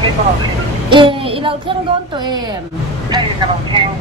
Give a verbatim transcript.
Eh, ilaw kang doon to eh.